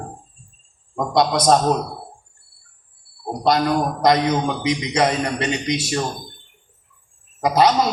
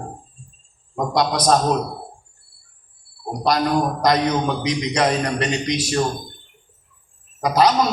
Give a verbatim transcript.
magpapasahod kung paano tayo magbibigay ng benepisyo katamang